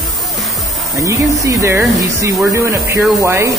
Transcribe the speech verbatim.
And you can see there, you see we're doing a pure white.